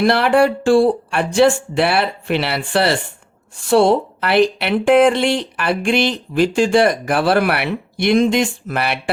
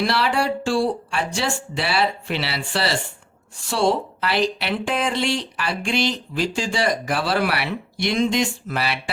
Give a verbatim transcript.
in order to adjust their finances. So, I entirely agree with the government in this matter.